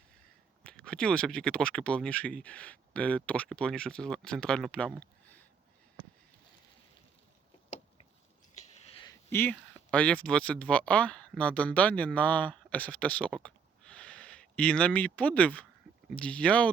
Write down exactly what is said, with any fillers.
Хотілося б тільки трошки плавніший, трошки плавнішу центральну пляму. І ей еф двадцять два а на дандані на ес еф те сорок. І на мій подив, я